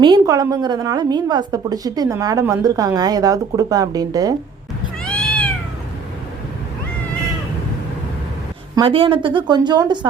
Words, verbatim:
மீன் குழம்புங்கிறதுனால மீன் வாசத்தை பிடிச்சிட்டு இந்த மேடம் வந்திருக்காங்க ஏதாவது கொடுப்பேன் அப்படின்ட்டு. மதியானத்துக்கு கொஞ்சோண்டு